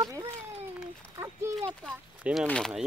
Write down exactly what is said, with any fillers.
Sí mesmo, ahí.